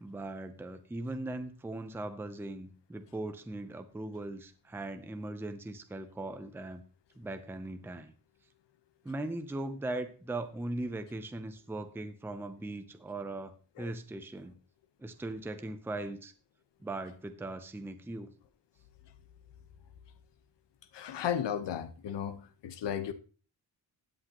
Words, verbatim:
But uh, even then, phones are buzzing, reports need approvals, and emergencies can call them back anytime. Many joke that the only vacation is working from a beach or a hill station, still checking files, but with a scenic view. I love that. You know, it's like you